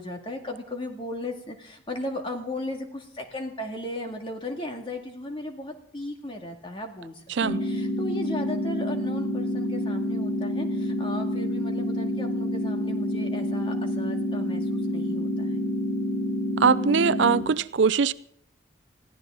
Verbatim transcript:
जाता है। कभी-कभी बोलने से मतलब अ, बोलने से कुछ सेकंड पहले मतलब होता है ना कि एंग्ज़ायटी जो है मेरे बहुत पीक में रहता है, आप बोल अच्छा। सकते हैं। तो ये ज़्यादातर अ, नोन पर्सन के सामने होता है। अ, फिर भी मतलब होता है ना कि अपनों के सामने मुझे ऐसा असहज अ, महसूस नहीं होता है। आपने अ, कुछ कोशिश